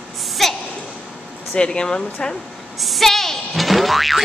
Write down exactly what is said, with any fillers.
Say. Say it again one more time. Say.